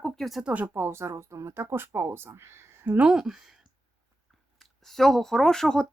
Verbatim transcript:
Кубків це теж пауза роздуму, також пауза. Ну, всього хорошого.